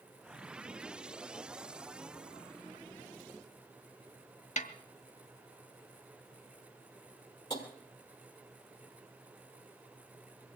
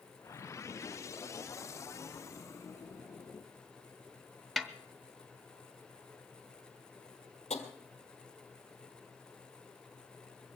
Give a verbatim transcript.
(no speech)